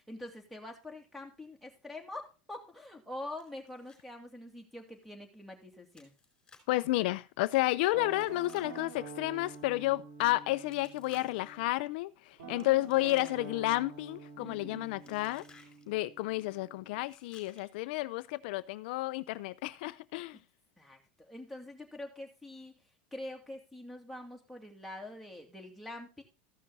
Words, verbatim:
Entonces, ¿te vas por el camping extremo o mejor nos quedamos en un sitio que tiene climatización? Pues mira, o sea, yo la verdad me gustan las cosas extremas, pero yo a ese viaje voy a relajarme, entonces voy a ir a hacer glamping, como le llaman acá, de, como dices, o sea, como que, ay, sí, o sea, estoy en medio del bosque, pero tengo internet. Exacto. Entonces yo creo que sí, creo que sí nos vamos por el lado de, del glamping.